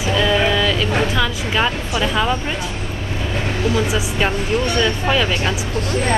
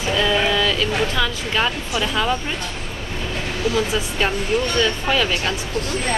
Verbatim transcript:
äh, im Botanischen Garten vor der Harbour Bridge, um uns das grandiose Feuerwerk anzugucken.